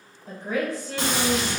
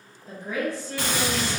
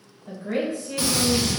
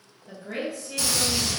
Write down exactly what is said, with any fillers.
The Great Season